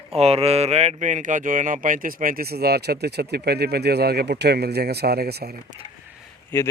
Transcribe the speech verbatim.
और रेड पे इनका जो है ना पैंतीस पैंतीस हज़ार छत्तीस छत्तीस पैंतीस पैंतीस हज़ार के पुट्ठे मिल जाएंगे सारे के सारे।